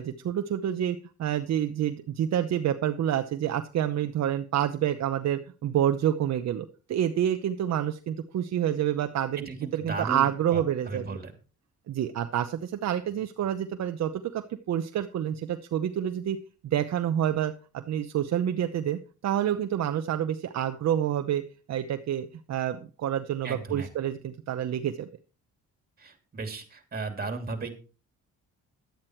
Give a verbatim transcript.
যে ছোট, ছোট যে আ যে যে জিতার যে ব্যাপারগুলো আছে যে আজকে আমি ধরেন পাঁচ ব্যাগ আমাদের বর্জ্য কমে গেল। তো এ দিয়ে কিন্তু মানুষ কিন্তু খুশি হয়ে যাবে বা তাদের এটা কিন্তু ভিতরে কিন্তু দারুণ আগ্রহ বেড়ে ভাবে যাবে। বললেন। জি, আর তার সাথে, সাথে আরেকটা জিনিস করা যেতে পারে যতটুকু আপনি পরিষ্কার করলেন সেটা ছবি তুলে যদি দেখানো হয় বা আপনি সোশ্যাল মিডিয়াতে দেন তাহলেও কিন্তু মানুষ আরো বেশি আগ্রহ হবে আ এটাকে আ করার জন্য বা একদম, এক পরিষ্কারের কিন্তু তারা লেগে যাবে। বেশ আ দারুণভাবেই